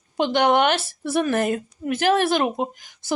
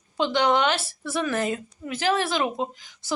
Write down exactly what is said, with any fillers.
подалась за нею, взяли за руку.